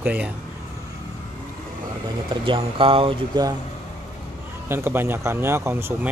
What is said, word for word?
juga ya, harganya terjangkau juga, dan kebanyakannya konsumen